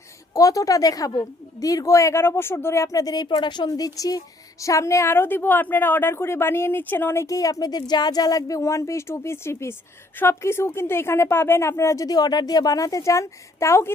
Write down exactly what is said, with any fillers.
কতটা দেখাবো, দীর্ঘ এগারো বছর ধরে আপনাদের এই প্রোডাকশন দিচ্ছি, সামনে আরও দিব। আপনারা অর্ডার করে বানিয়ে নিচ্ছেন অনেকেই, আপনাদের যা যা লাগবে one piece two piece three piece সব কিছু কিন্তু এখানে পাবেন। আপনারা যদি অর্ডার দিয়ে বানাতে চান তাও